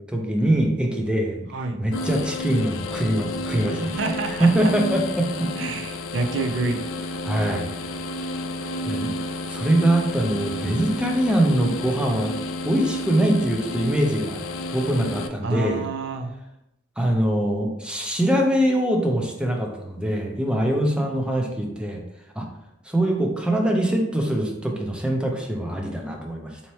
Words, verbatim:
時に駅ではい。めっちゃチキンを食いま食いましたね。野球食い。はい。うん、それがあったので、ベジタリアンのご飯は美味しくないっていうちょっとイメージが僕の中あったんで、ああの、調べようともしてなかったので、今、あゆむさんの話聞いて、あ、そういうこう体リセットする時の選択肢はありだなと思いました。